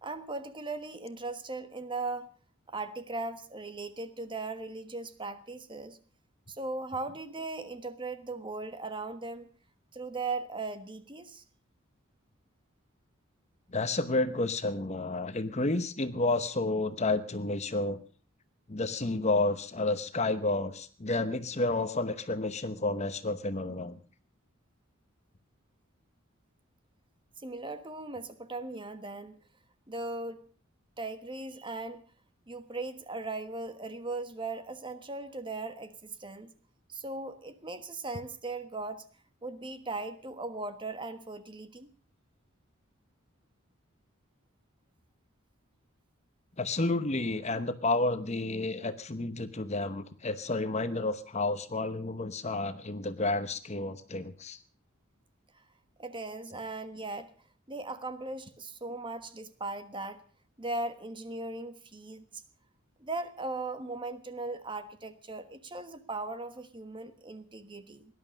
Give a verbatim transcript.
I'm particularly interested in the articrafts related to their religious practices. So, how did they interpret the world around them through their uh, deities? That's a great question. Uh, in Greece, it was so tied to nature, the sea gods or the sky gods. Their myths were often explanation for natural phenomena. Similar to Mesopotamia, then, the Tigris and Euphrates rival, rivers were essential to their existence. So, it makes sense their gods would be tied to a water and fertility. Absolutely, and the power they attributed to them. It's a reminder of how small humans are in the grand scheme of things. It is, and yet they accomplished so much despite that. Their engineering feats, their uh, momental architecture, it shows the power of a human integrity.